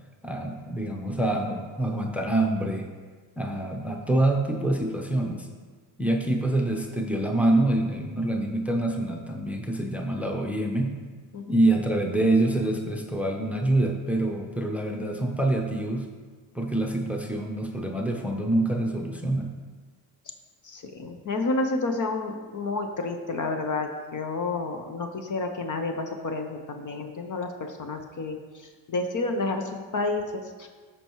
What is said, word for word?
a, digamos, a no aguantar hambre, a, a todo tipo de situaciones. Y aquí pues se les tendió la mano en, en un organismo internacional también que se llama la O I M, Ujú. y a través de ellos se les prestó alguna ayuda, pero, pero la verdad son paliativos porque la situación, los problemas de fondo nunca se solucionan. Sí, es una situación muy triste, la verdad. Yo no quisiera que nadie pase por eso también. Entiendo a las personas que deciden dejar sus países,